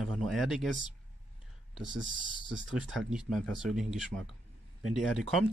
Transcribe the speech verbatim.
einfach nur erdig ist. Das ist, das trifft halt nicht meinen persönlichen Geschmack. Wenn die Erde kommt,